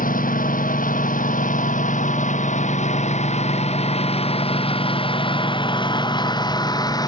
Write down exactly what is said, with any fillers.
(no speech)